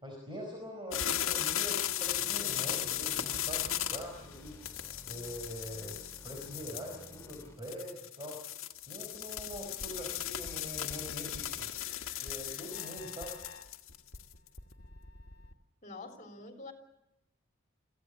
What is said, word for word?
Mas pensa numa economia parece reais, tudo prédio e tal. Pensa numa fotografia, num ambiente é, todo mundo, tá? Nossa, muito legal.